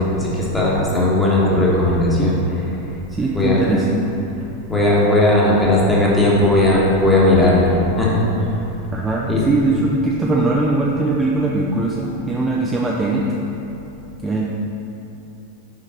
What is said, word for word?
Así que está, está muy buena tu recomendación. Sí, voy a, voy a, voy a, apenas tenga tiempo, voy a, voy a mirarla. Ajá, y sí, de hecho, Christopher Nolan igual tiene películas bien curiosas. Tiene una que se llama Tenet, que